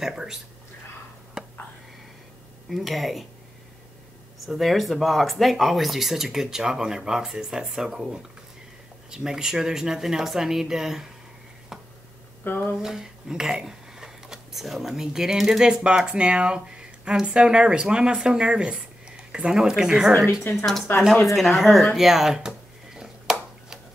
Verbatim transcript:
peppers. Okay. So there's the box. They always do such a good job on their boxes. That's so cool. Just making sure there's nothing else I need to go over. Okay. So let me get into this box now. I'm so nervous. Why am I so nervous? Because I know it's going to hurt. It's going to be ten times spicier. I know it's going to hurt. One. Yeah.